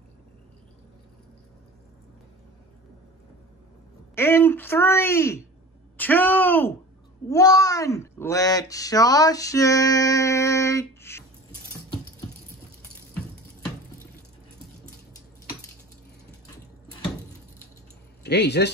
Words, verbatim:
In three, two, one, let's sausage. Jeez, this